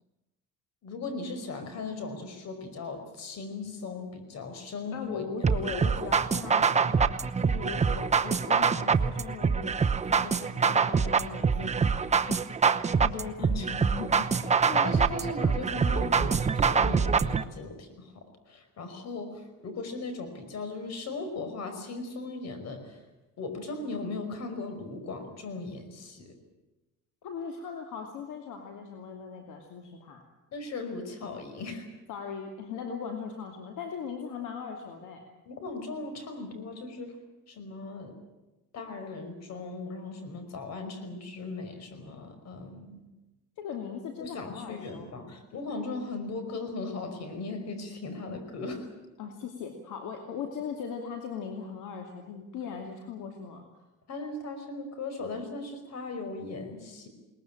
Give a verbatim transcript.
如果你是喜欢看那种就是说比较轻松、比较生活，我无所谓，我喜欢这种挺好的。然后，如果是那种比较就是生活化、轻松一点的，我不知道你有没有看过卢广仲演戏。他不是唱的好新分手还是什么的那个，是不是他？那是卢巧音。Sorry， 那卢广仲唱什么？但这个名字还蛮耳熟的哎。卢广仲唱很多，就是什么大人中，然后什么早安晨之美，什么嗯，这个名字真的想去远方。卢广仲很多歌都很好听，你也可以去听他的歌。哦，谢谢。好，我我真的觉得他这个名字很耳熟，他必然是唱过什么？他是他是个歌手，但是但是他有演戏。